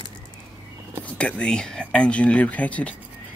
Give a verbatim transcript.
get the engine lubricated.